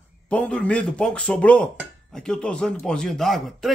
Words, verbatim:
Pão dormido, pão que sobrou. Aqui eu tô usando um pãozinho d'água.